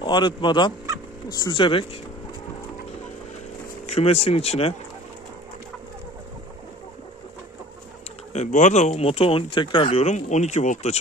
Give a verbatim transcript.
arıtmadan süzerek kümesin içine. Evet, bu arada motor tekrarlıyorum on iki voltla çalışıyor.